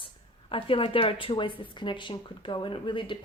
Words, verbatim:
I feel like there are two ways this connection could go, and it really depends